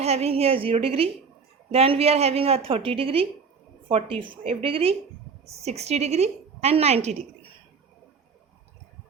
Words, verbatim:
having here zero degree, then we are having a thirty degree, forty-five degree, sixty degree and ninety degree.